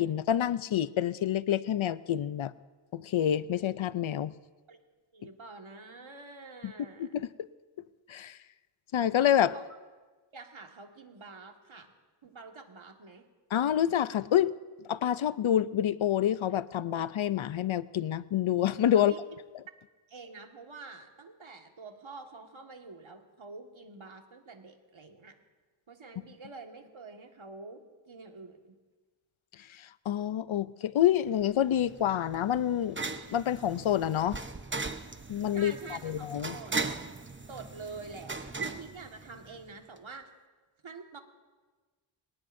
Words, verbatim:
กิน แล้วก็นั่งฉีกเป็นชิ้นเล็ก ๆ ให้แมวกิน แบบโอเค ไม่ใช่ทาสแมว จริงหรือเปล่านะ? ใช่ ก็เลยแบบ เนี่ยค่ะ เขากิน Barf ค่ะ คุณปารู้จัก Barf ไหม? อ๋อ รู้จักค่ะ อุ๊ย อา ปาชอบดูวิดีโอที่เขาแบบทำ Barf ให้หมาให้แมวกินนะ มันดู มันดูอร่อย เองนะ เพราะว่าตั้งแต่ตัวพ่อเขาเข้ามาอยู่ แล้วเขากิน Barf ตั้งแต่เด็ก อะไรอย่างเงี้ย เพราะฉะนั้นบีก็เลยไม่เคยให้เขากินอย่างอื่น อ๋อ โอเค อุ๊ย อย่างงี้ก็ดีกว่านะ มัน มันเป็นของสดอะเนาะ มันใดีกช่ ว่า ๆ เป็นอยู่แลของส้ว ด สดเลยแหละ คือกิ๊กอยากจะทำเองนะ แต่ว่าขั้นตอน